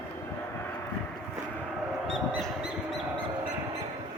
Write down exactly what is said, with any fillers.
(no speech)